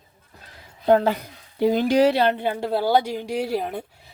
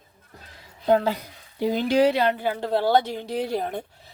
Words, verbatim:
വേണ്ട joint area ആണ്, രണ്ട് വെള്ള ജോയിൻ്റ് ഏരിയ ആണ്.